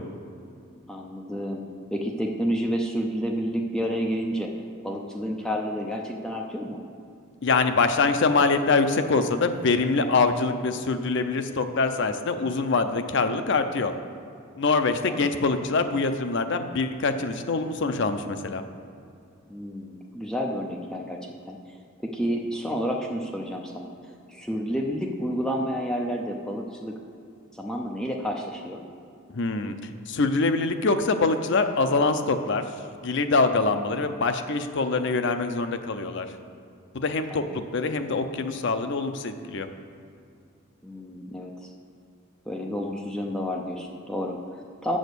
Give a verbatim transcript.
Anladım. Peki teknoloji ve sürdürülebilirlik bir araya gelince balıkçılığın kârlılığı gerçekten artıyor mu? Yani başlangıçta maliyetler yüksek olsa da verimli avcılık ve sürdürülebilir stoklar sayesinde uzun vadede karlılık artıyor. Norveç'te genç balıkçılar bu yatırımlardan birkaç yıl içinde olumlu sonuç almış mesela. Hımm, güzel bir örnek ya gerçekten. Peki son olarak şunu soracağım sana. Sürdürülebilirlik uygulanmayan yerlerde balıkçılık zamanla neyle karşılaşıyor? Hmm. Sürdürülebilirlik yoksa balıkçılar azalan stoklar, gelir dalgalanmaları ve başka iş kollarına yönelmek zorunda kalıyorlar. Bu da hem toplulukları hem de okyanus sağlığını olumsuz etkiliyor. Hımm, evet. Böyle bir olumsuz yanı da var diyorsun. Doğru. Tamam.